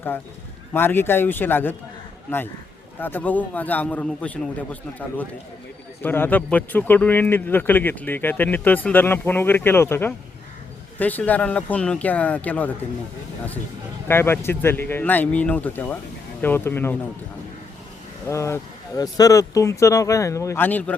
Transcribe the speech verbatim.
का मार्गी काही विषय लागत नाही. तर आता बघू, माझं आमरण उपोषण उद्यापासून चालू होते. बरं, आता बच्चू कडू यांनी दखल घेतली काय? त्यांनी तहसीलदारांना फोन वगैरे केला होता का? तहसीलदारांना फोन केला होता त्यांनी. असे काय बातचीत झाली काय? नाही, मी नव्हतो तेव्हा. तेव्हा तुम्ही नव्हते? सर तुमचं नाव काय आहे? अनिल.